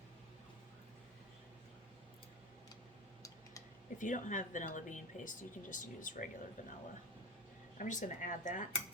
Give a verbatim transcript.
If you don't have vanilla bean paste, you can just use regular vanilla. I'm just going to add that